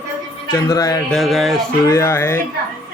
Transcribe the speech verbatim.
चंद्र आहे, ढग आहे, सूर्य आहे.